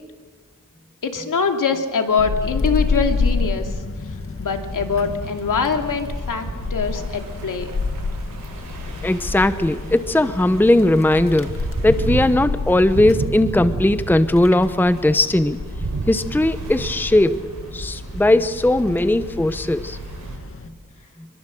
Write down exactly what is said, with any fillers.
It's not just about individual genius, but about environment factors at play. Exactly. It's a humbling reminder that we are not always in complete control of our destiny. History is shaped s- by so many forces.